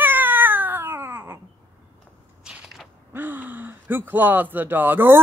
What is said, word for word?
Who claws the dog?